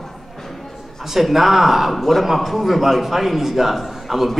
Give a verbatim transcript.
I said, nah, what am I proving by fighting these guys? I'm a